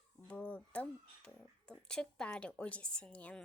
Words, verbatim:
Buldum, buldum. Türk Bari ojesini.